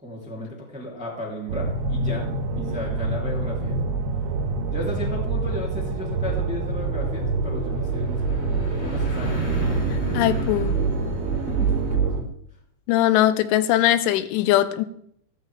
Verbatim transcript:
como solamente para que apague el umbral y ya, y sacan las radiografías. Yo hasta cierto punto, yo no sé si yo sacaba esos videos de radiografías, pero yo no sé, no sé, no se sabe. Ay, pu. No, no, estoy pensando en eso y, y yo